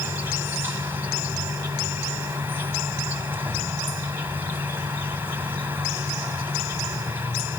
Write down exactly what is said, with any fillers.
(no speech)